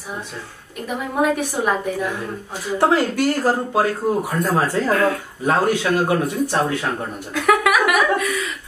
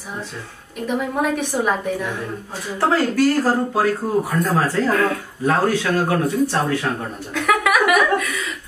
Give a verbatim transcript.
एकदमै मलाई त्यस्तो लाग्दैन हजुर तपाई बिहे गर्नु परेको खण्डमा चाहिँ अब लाउरीसँग गर्नुहुन्छ कि चाउरीसँग गर्नुहुन्छ